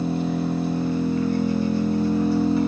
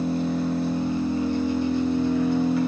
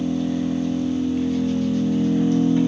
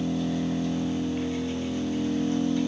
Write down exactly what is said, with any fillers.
(no speech)